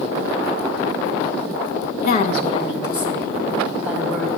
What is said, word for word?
That is what I mean to say by the word